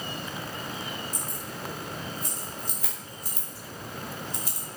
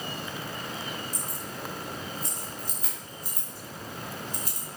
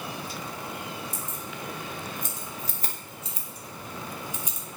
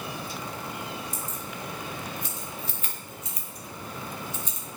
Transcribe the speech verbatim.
(no speech)